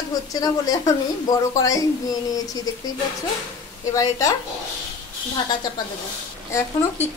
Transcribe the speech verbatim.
হচ্ছে না বলে আমি বড় কড়াই নিয়ে নিয়েছি, দেখতেই পাচ্ছ। এবার এটা ঢাকা চাপা দেবো। এখনও কি